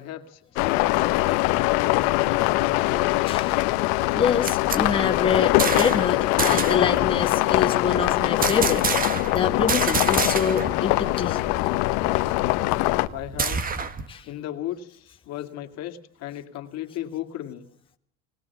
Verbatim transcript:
Perhaps. Yes, you have read, read her, and the likeness is one of my favorites. The premises is so intriguing. I have. In the Woods was my first, and it completely hooked me.